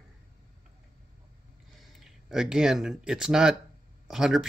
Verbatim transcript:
Again, it's not one hundred